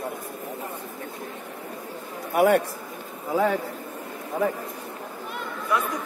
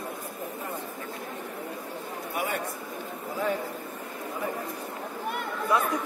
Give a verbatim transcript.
Alex, Alex, Alex.